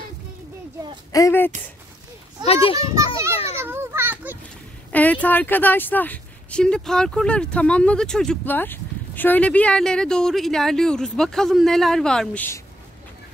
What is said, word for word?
Evet. Hadi. Evet arkadaşlar. Şimdi parkurları tamamladı çocuklar. Şöyle bir yerlere doğru ilerliyoruz. Bakalım neler varmış.